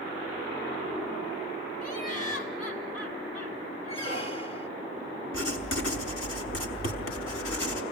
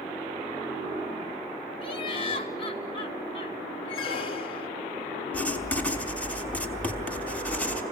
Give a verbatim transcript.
(no speech)